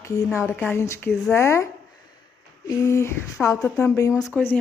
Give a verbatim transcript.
aqui na hora que a gente quiser. E falta também umas coisinhas